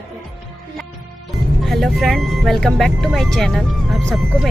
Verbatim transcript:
Hello friend, welcome back to my channel. आप सबको